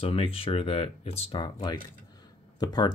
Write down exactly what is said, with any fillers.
So make sure that it's not like the part